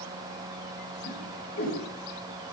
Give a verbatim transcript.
(no speech)